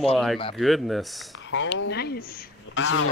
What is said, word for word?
My goodness. Nice. Wow.